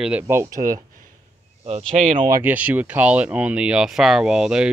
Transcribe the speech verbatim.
that bolt to a channel, I guess you would call it, on the uh, firewall. Those